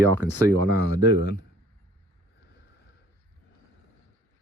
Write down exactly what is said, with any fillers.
Y'all can see what I'm doing.